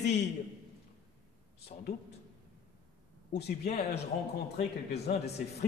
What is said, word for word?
plaisir. Sans doute. Aussi bien ai-je rencontré quelques-uns de ces frics